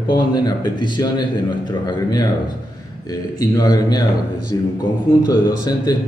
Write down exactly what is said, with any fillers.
Responden a peticiones de nuestros agremiados eh, y no agremiados, es decir, un conjunto de docentes